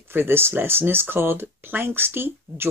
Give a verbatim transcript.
for this lesson is called Planxty